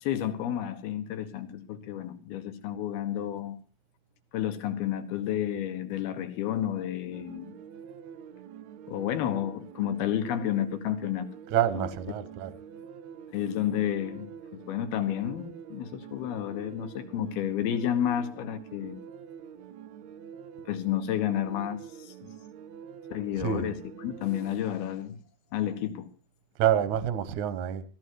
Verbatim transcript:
Sí, son como más interesantes porque, bueno, ya se están jugando pues los campeonatos de, de la región o de, o bueno, como tal el campeonato campeonato. Claro, nacional, claro. Es donde, pues bueno, también esos jugadores, no sé, como que brillan más para que, pues no sé, ganar más seguidores sí. Y bueno, también ayudar al, al equipo. Claro, hay más emoción ahí.